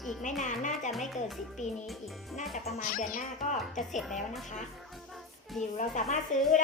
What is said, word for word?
อีกไม่นานน่าจะไม่เกินสิ้นปีนี้อีกน่าจะประมาณเดือนหน้าก็จะเสร็จแล้วนะคะเดี๋ยวเราสามารถซื้อ